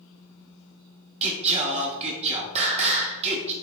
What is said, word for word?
Good job, good job, good job.